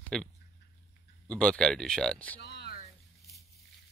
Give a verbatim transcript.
We, we both got to do shots.